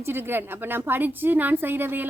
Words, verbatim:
படிச்சிருக்கிறேன். அப்போ நான் படித்து நான் செய்கிறதையெல்லாம்